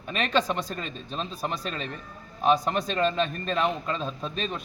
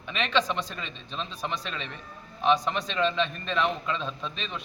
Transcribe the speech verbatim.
ಅನೇಕ ಸಮಸ್ಯೆಗಳಿದೆ, ಜ್ವಲಂತ ಸಮಸ್ಯೆಗಳಿವೆ. ಆ ಸಮಸ್ಯೆಗಳನ್ನು ಹಿಂದೆ ನಾವು ಕಳೆದ ಹತ್ತು ಹದಿನೈದು ವರ್ಷ